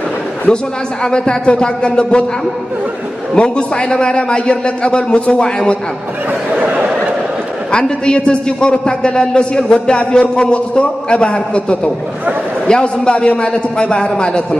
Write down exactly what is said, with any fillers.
ለሰላሳ ዓመታት ታገል ቦታም መንግስቱ ኃይለማርያም አየር ለቀበል ምጽዋ አይሞጣም አንድ ጥይት እስቲ ቆሩ ታገላለው ሲል ወደ አብዮር ቆም ወጥቶ ቀባህር ከተተው ያው ዝምባብዌ ማለት ቆይ ባህር ማለት ነው